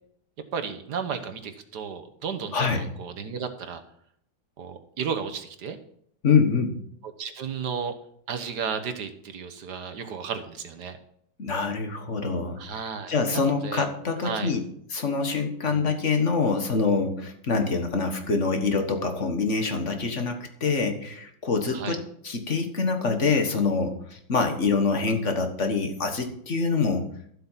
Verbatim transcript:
やっぱり何枚か見ていくと、どんどんどんはい。どんこうデニムだったら、こう色が落ちてきてうんうん。こう自分の味が出ていってる様子がよくわかるんですよね。なるほど。じゃあ、はい。なその買っのでたはい。時、その瞬間だけの、その、なんていうのかな、服の色とかコンビネーションだけじゃなくて、こうずっとはい。着ていく中で、その、まあ、色の変化だったり、味っていうのも